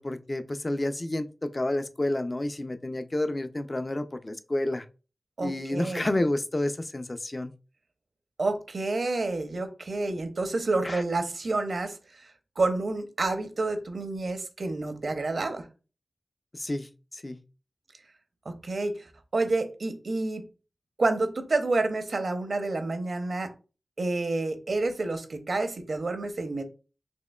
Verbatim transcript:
porque, pues, al día siguiente tocaba la escuela, ¿no? Y si me tenía que dormir temprano era por la escuela, y nunca Okey. me gustó esa sensación. Okey, okey. Entonces, lo relacionas con un hábito de tu niñez que no te agradaba. Sí, sí. Okey. Oye, y y cuando tú te duermes a la una de la mañana, eh, ¿eres de los que caes y te duermes de inme